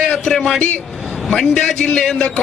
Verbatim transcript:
ಯಾತ್ರೆ ಮಾಡಿ ಮಂಡ್ಯ ಜಿಲ್ಲೆಯಿಂದ